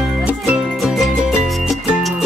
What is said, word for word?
(no speech)